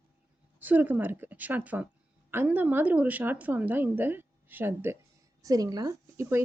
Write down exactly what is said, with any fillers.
சுருக்கமா இருக்கு. Short form. அந்த மாதிரி ஒரு ஷார்ட் ஃபார்ம் தான் இந்த ஷத்து. சரிங்களா? இப்போ